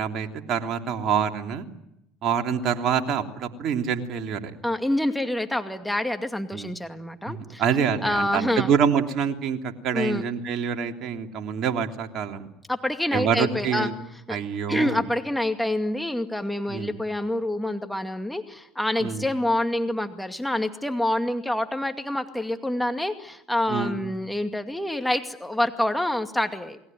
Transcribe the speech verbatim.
ఖరాబయితే తర్వాత horn. Horn తర్వాత అప్పుడప్పుడు ఇంజిన్ ఫెయిల్యూర్ అయింది. ఆ! ఇంజిన్ ఫెయిల్యూర్ అయితే అవ్వలేదు. డ్యాడీ అదే హ్మ్. సంతోషించారనమాట. హుహు. అదే. అదే. అంటే ఆహ్, అంత దూరం వచ్చినంక ఇంకక్కడ హ్మ్. ఇంజిన్ ఫెయిల్యూర్ అయితే ఇంక ముందే వర్షాకాలం. అప్పటికి నైట్ అయిపోయి ఎవరొచ్చి ఆ! అయ్యో! అప్పటికి నైట్ అయింది. ఇంకా మేము హ్మ్. ఎళ్ళిపోయాము. రూమ్ అంతా బానే ఉంది. ఆ నెక్స్ట్ డే హ్మ్. మార్నింగ్ మాకు దర్శనం. ఆ నెక్స్ట్ డే మార్నింగ్‌కి ఆటోమేటిక్‌గా మాకు తెలియకుండానే ఆహ్, హ్మ్. హ్మ్, ఏంటది లైట్స్ వర్క్ అవ్వడం స్టార్ట్ అయ్యాయి.